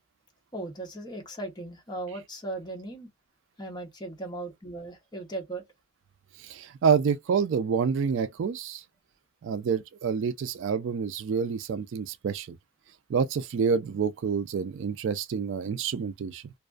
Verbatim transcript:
Oh, this is exciting. Uh, what's uh, their name? I might check them out uh, if they're good. Uh, they're called the Wandering Echoes. Uh, their uh, latest album is really something special. Lots of layered vocals and interesting uh, instrumentation.